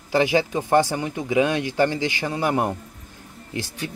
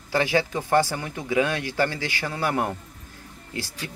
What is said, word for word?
o trajeto que eu faço é muito grande e está me deixando na mão. Esse tipo